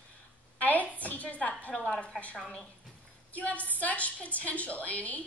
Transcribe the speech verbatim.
I had teachers that put a lot of pressure on me. You have such potential, Annie.